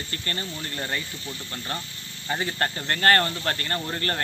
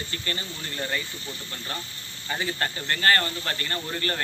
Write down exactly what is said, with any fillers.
Chicken மூணு kilo rice போட்டு பண்ணுறோம். அதுக்கு தக்க வெங்காயம் வந்து பார்த்திங்கன்னா ஒரு கிலோ